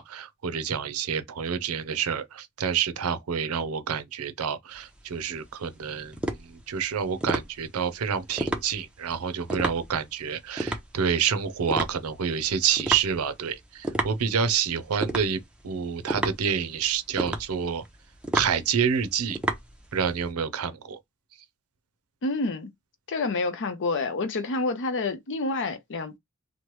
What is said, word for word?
或者讲一些朋友之间的事儿，但是它会让我感觉到，就是可能就是让我感觉到非常平静，然后就会让我感觉对生活啊可能会有一些启示吧。对，我比较喜欢的一部他的电影是叫做《海街日记》，不知道你有没有看过？嗯，这个没有看过哎，我只看过他的另外两